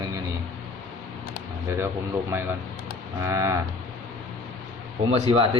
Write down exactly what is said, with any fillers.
อย่างนี้เดี๋ยวเดี๋ยวผมลบใหม่ก่อนอ่าผมว่าสิว่า